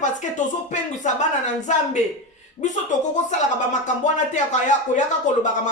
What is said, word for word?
parce que tozo pengwisa bana na Nzambe biso tokoko sala ka ba makambo na te ya koyaka kolobaka